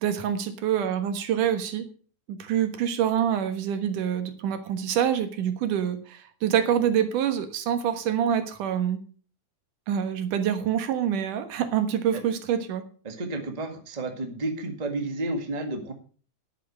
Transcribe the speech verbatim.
d'être un petit peu, heu, rassuré aussi, plus plus serein, heu, vis-à-vis de de ton apprentissage et puis du coup de de t'accorder des pauses sans forcément être, hem, heu, je vais pas dire ronchon, mais, heu, un petit peu Est frustré, tu vois? est-ce que quelque part, ça va te déculpabiliser au final de prendre